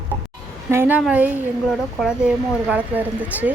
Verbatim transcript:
நைனாமலை எங்களோட குலதெய்வமும் ஒரு காலத்தில் இருந்துச்சு.